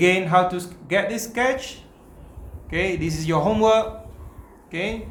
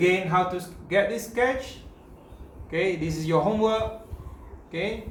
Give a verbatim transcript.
Again, how to get this sketch. Okay, this is your homework. Okay.